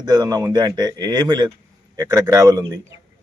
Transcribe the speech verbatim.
ఏదన్నా ఉంది అంటే ఏమీ లేదు. ఎక్కడ గ్రావెల్ ఉంది,